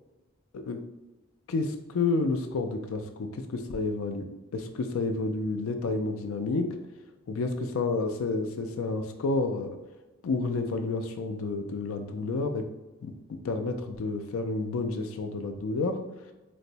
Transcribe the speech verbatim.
Euh, Qu'est-ce que le score de Glasgow? Qu'est-ce que ça évalue? Est-ce que ça évalue l'état hémodynamique ou bien est-ce que ça, c'est, c'est- c'est un score euh, pour l'évaluation de, de la douleur et permettre de faire une bonne gestion de la douleur?